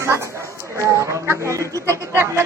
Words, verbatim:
Kita kita